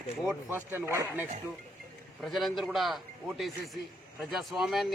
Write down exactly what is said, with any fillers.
vote first and work next ప్రజలందరూ కూడా ఓటేసేసి ప్రజాస్వామ్యాన్ని